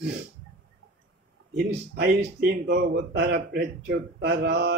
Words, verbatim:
ఇన్స్టైన్తో ఉత్తర ప్రత్యుత్తరాలు